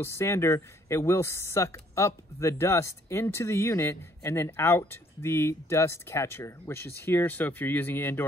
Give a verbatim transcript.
sander, it will suck up the dust into the unit and then out the dust catcher, which is here. So if you're using it indoor,